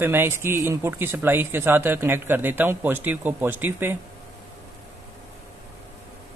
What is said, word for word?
पे मैं इसकी इनपुट की सप्लाई के साथ कनेक्ट कर देता हूँ, पॉजिटिव को पॉजिटिव पे